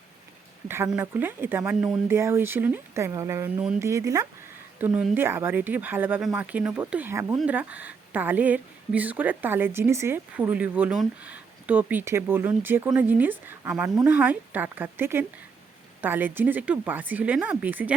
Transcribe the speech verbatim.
ঢাকনা খুলে, এতে আমার নুন দেওয়া হয়েছিল নি, তাই ভাবলাম নুন দিয়ে দিলাম। তো নুন দিয়ে আবার এটিকে ভালোভাবে মাখিয়ে নেবো। তো হ্যাঁ বন্ধুরা, তালের বিশেষ করে তালের জিনিসে ফুরুলি বলুন তো পিঠে বলুন, যে কোনো জিনিস আমার মনে হয় টাটকার থেকে তালের জিনিস একটু বাসি হলে না বেশি যেন